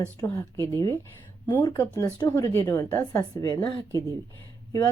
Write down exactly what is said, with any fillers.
ಅಷ್ಟು ಹಾಕಿದ್ದೀವಿ. ಮೂರು ಕಪ್ನಷ್ಟು ಹುರಿದಿರುವಂಥ ಸಾಸಿವೆಯನ್ನು ಹಾಕಿದ್ದೀವಿ. ಇವಾಗ